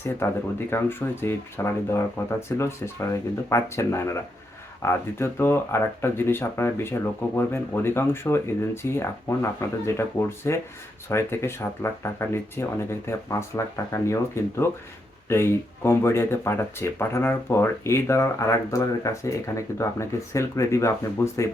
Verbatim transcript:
তাদের অধিকাংশ যে স্যালারি দেওয়ার কথা ছিল সে স্যালারি কিন্তু পাচ্ছেন না এনারা। আর দ্বিতীয়ত আর একটা জিনিস আপনারা বিষয় লক্ষ্য করবেন, অধিকাংশ এজেন্সি এখন আপনাদের যেটা করছে ছয় থেকে সাত লাখ টাকা নিচ্ছে, অনেকের থেকে পাঁচ লাখ টাকা নিয়েও কিন্তু এই কম্বোডিয়াতে পাঠাচ্ছে। পাঠানোর পর এই দালাল আর এক দালালের কাছে এখানে কিন্তু আপনাকে সেল করে দিবে, আপনি বুঝতেই